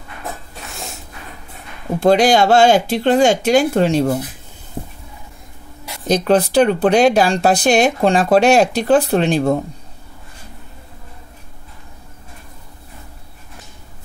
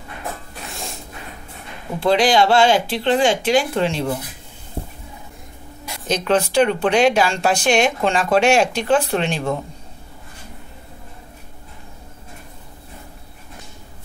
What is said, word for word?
উপরে আবার একটি ক্রসে একটি লাইন তুলে নিব। এই ক্রসটার উপরে ডান পাশে কোণা করে একটি ক্রস তুলে নিব।